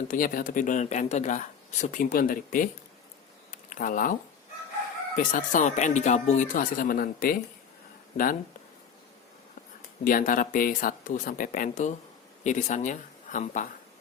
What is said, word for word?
Tentunya P satu, P dua, dan P N itu adalah subhimpunan dari P. Kalau P satu sama P N digabung itu hasil sama dengan P, dan di antara P satu sampai P N itu irisannya hampa.